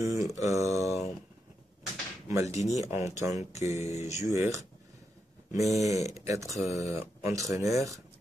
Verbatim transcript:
euh, Maldini en tant que joueur, mais être euh, entraîneur